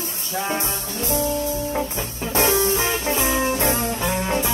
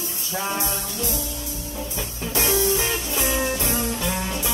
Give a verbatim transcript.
child.